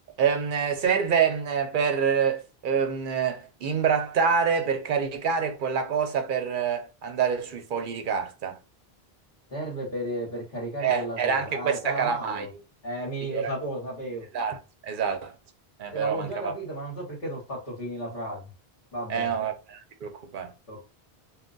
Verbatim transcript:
Ehm, serve mm, per ehm, imbrattare, per caricare quella cosa per eh, andare sui fogli di carta. Serve per, per caricare Eh, quella era cosa. anche Ah, il questa Calamai. calamai. Eh, Sì, mi lo era- sapevo, lo sapevo. Esatto, esatto. Eh, però L'avevo già mancava. capito, ma non so perché ti ho fatto finire la frase. Va Eh, no, bene. vabbè, non ti preoccupare. Ok.